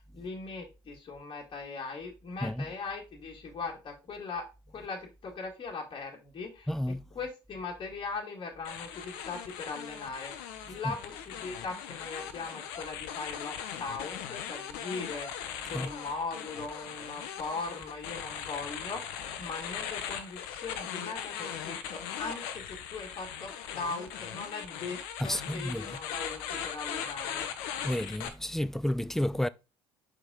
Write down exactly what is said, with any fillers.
li metti su Meta A I, Meta Mm, A I ti dici guarda, quella, quella crittografia la perdi mm, e questi materiali verranno utilizzati per allenare. La possibilità che noi abbiamo è quella di fare l'opt-out, cioè di dire che mm, un modulo, un form io non voglio, ma nelle condizioni di Meta c'è scritto anche se tu hai fatto opt-out non è detto che io assolutamente. non la usi per allenare. Vedi? Sì, sì, proprio l'obiettivo è quello.